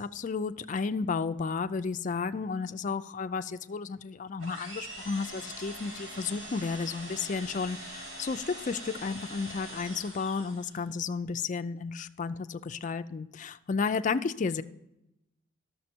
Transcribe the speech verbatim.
absolut einbaubar, würde ich sagen. Und es ist auch, äh, was jetzt, wo du es natürlich auch noch mal angesprochen hast, was ich definitiv versuchen werde, so ein bisschen schon so Stück für Stück einfach in den Tag einzubauen, um das Ganze so ein bisschen entspannter zu gestalten. Von daher danke ich dir sehr.